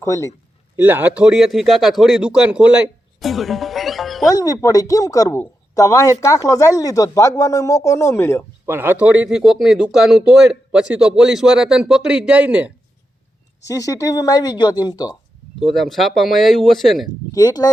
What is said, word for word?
ખોલી. એટલે હથોડીએથી કાકા થોડી દુકાન ખોલાય? ખોલવી પડી, કેમ કરવું? તા વાહે કાખલો જાળી લીધો, ભાગવાનો મોકો ન મળ્યો. પણ હથોડીથી કોકની દુકાનું તોડ, પછી તો પોલીસ વાળા તને પકડી જ જાય ને. સીસીટીવીમાં આવી ગયો તેમ તો તો આમ છાપામાં આવ્યું હશે ને કેટલા